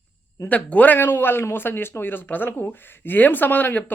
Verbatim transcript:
ఇంత ఘోరంగా నువ్వు వాళ్ళని మోసం చేసినావు. ఈరోజు ప్రజలకు ఏం సమాధానం చెప్తావు?